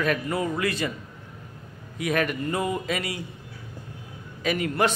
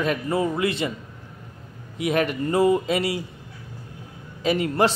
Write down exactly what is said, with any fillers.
had no religion. He had no any any mercy.